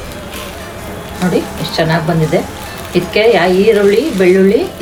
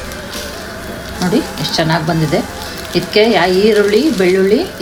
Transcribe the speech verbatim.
ನೋಡಿ ಎಷ್ಟು ಚೆನ್ನಾಗಿ ಬಂದಿದೆ. ಇದಕ್ಕೆ ಯಾ ಈರುಳ್ಳಿ ಬೆಳ್ಳುಳ್ಳಿ